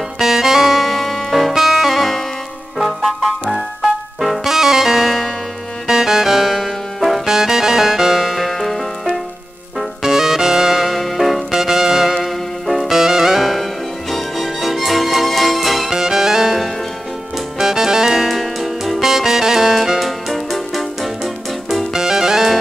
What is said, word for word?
(no speech)